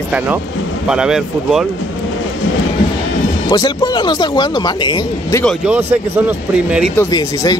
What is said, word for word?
Esta, ¿no? Para ver fútbol. Pues el Puebla no está jugando mal, ¿eh? Digo, yo sé que son los primeritos dieciséis